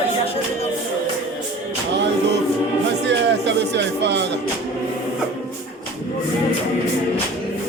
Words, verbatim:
Ai, doce. Mas se essa, vê se aí, fala.